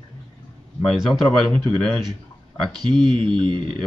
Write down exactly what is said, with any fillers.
Mas é um trabalho muito grande. Aqui